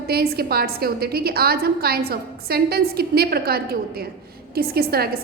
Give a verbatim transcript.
होते हैं, इसके पार्ट्स क्या होते हैं, ठीक है। आज हम काइंड्स ऑफ सेंटेंस कितने प्रकार के होते हैं, किस किस तरह के